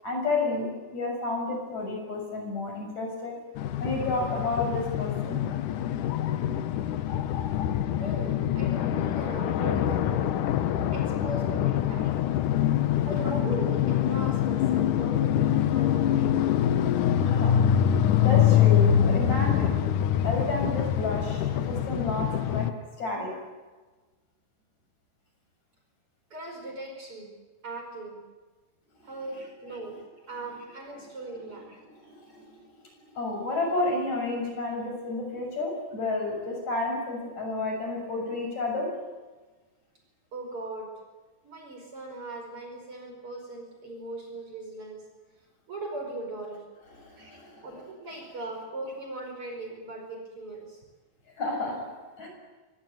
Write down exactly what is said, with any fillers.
I tell you, you sounded thirty percent more interested when you talk about this person. Oh, because the stories expose everything. But how do we mask someone from living? Haha, that's true, but imagine every time you just blush, the system learns it like static. Crush detection, active. Uh, no, um, uninstalling that. Oh, what about any arranged marriages in the future? Well, just parents and avoid them report to each other? Oh God, my son has ninety-seven percent emotional resilience. What about your daughter? Oh, think like uh, Pokemon trending but with humans.